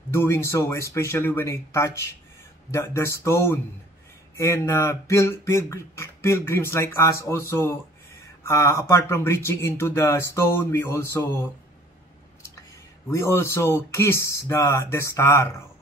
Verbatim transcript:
doing so, especially when I touch the, the stone. And uh, pil pil pilgrims like us also, uh, apart from reaching into the stone, we also we also kiss the the star.